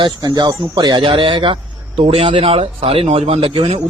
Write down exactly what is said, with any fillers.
ਸ਼ਿਕੰਜਾ ਉਸ ਨੂੰ ਭਰਿਆ ਜਾ ਰਿਹਾ ਹੈਗਾ। ਤੋੜਿਆਂ ਦੇ ਨਾਲ ਸਾਰੇ ਨੌਜਵਾਨ ਲੱਗੇ ਹੋਏ ਨੇ।